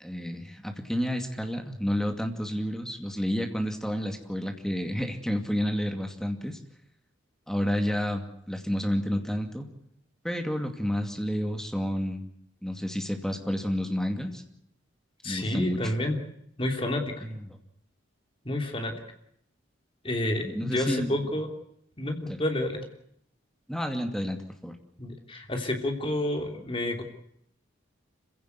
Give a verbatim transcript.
Eh, a pequeña escala, no leo tantos libros, los leía cuando estaba en la escuela que que me ponían a leer bastantes. Ahora ya, lastimosamente, no tanto, pero lo que más leo son, no sé si sepas cuáles son los mangas, me gustan Sí, mucho. también. Muy fanática, Eh, muy fanática. Eh, no sé yo hace si poco, no, claro. dale, dale. No, adelante, adelante, por favor. Hace poco me